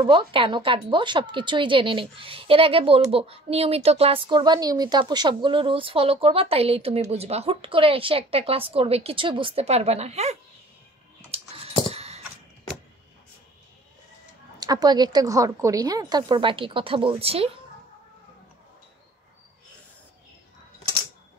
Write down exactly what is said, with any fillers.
করব, কেন কাটবো সব কিছুই জেনে নেই। এর আগে বলবো নিয়মিত ক্লাস করবা, নিয়মিত আপু সবগুলো রুলস ফলো করবা, তাইলেই তুমি বুঝবা। হুট করে এসে একটা ক্লাস করবে কিছুই বুঝতে পারবে না। হ্যাঁ আপু আগে একটা ঘর করি, হ্যাঁ তারপর বাকি কথা বলছি।